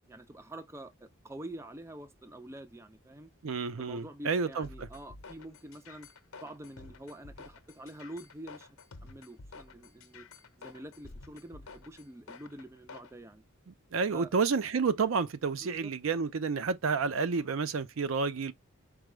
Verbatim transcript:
يعني تبقى حركة أ قوية عليها وسط الأولاد يعني فاهم؟ اهم، فالموضوع بيبقى أيوه طبعًا يعني فاهم. آه، في ممكن مثلًا بعض من اللي هو أنا كده حطيت عليها load هي مش هتتحمله، خصوصًا إن إن زميلاتي اللي في الشغل كده ما بيحبوش ال الload اللي من النوع ده يعني. ف أيوه، والتوازن حلو طبعًا في توزيع بالضبط. اللجان وكده، إن حتى على الأقل يبقى مثلًا في راجل